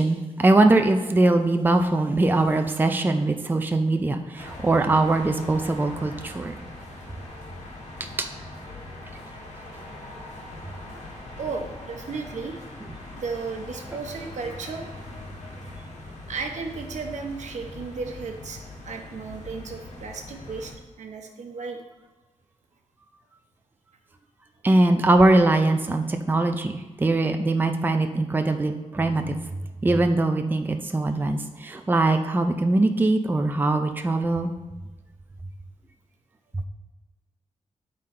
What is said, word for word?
I wonder if they'll be baffled by our obsession with social media or our disposable culture. Oh, definitely. The disposal culture, I can picture them shaking their heads at mountains of plastic waste and asking why. And our reliance on technology, they, they might find it incredibly primitive, even though we think it's so advanced, like how we communicate or how we travel.